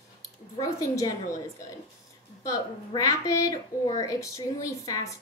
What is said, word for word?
growth in general is good. But rapid or extremely fast